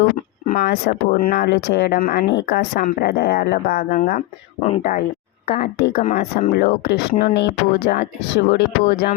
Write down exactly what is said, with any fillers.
మాస పూర్ణాలు చేయడం అనేక సంప్రదాయాల భాగంగా ఉంటాయి. కార్తీక మాసంలో కృష్ణుని పూజ, శివుడి పూజ